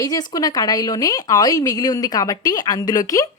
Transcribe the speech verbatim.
fry చేసుకున్న కడాయిలోనే oil మిగిలి ఉంది కాబట్టి అందులోకి